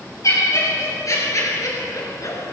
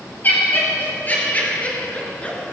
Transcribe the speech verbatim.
(no speech)